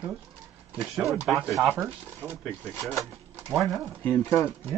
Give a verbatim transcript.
They should. Box toppers? I don't think they could. Why not? Hand cut. Yeah.